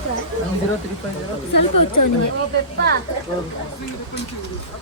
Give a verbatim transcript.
ಸ್ವಲ್ಪ ಹುಚ್ಚವನಿಗೆ